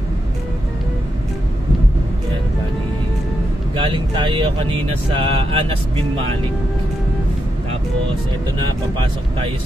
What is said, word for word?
Yan, bali, galing tayo kanina sa Anas bin Malik. Tapos eto na, papasok tayo